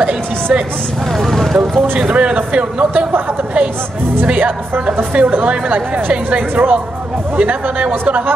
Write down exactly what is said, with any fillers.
eighty-six. So unfortunately at the rear of the field, not don't quite have the pace to be at the front of the field at the moment. I could change later on. You never know what's going to happen.